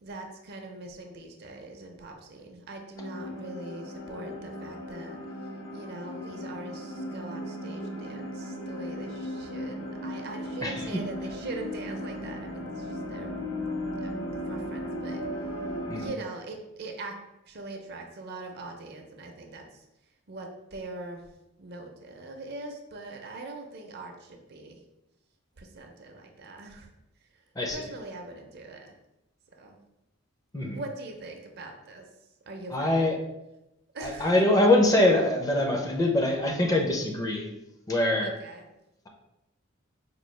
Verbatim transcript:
that's kind of missing these days in pop scene. I do not really support the fact that, you know, these artists go on stage and dance the way they should. I, I shouldn't say that they shouldn't dance like that. I mean, it's just their um, preference, but, you know, it, it actually attracts a lot of audience, and I think that's what their motive is, but I don't think art should be presented like that. I see. Personally, I wouldn't do it. So, mm-hmm. What do you think about this? Are you offended? I I don't I wouldn't say that, that I'm offended, but I, I think I disagree where okay.